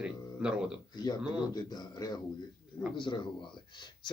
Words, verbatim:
народу. Як ну, люди да, реагують. Люди зреагували. Це